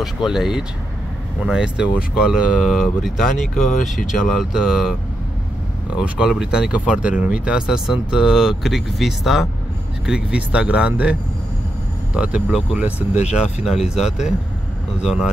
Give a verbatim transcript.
școli aici. Una este o școală britanică și cealaltă o școală britanică foarte renumită. Astea sunt Creek Vista și Creek Vista Grande. Toate blocurile sunt deja finalizate în zona